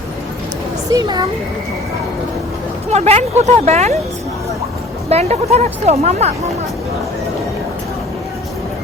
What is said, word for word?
C ma'am, তোমার band কোথায়? Band ব্যান্ডটা কোথায় রাখছো? মামা মামা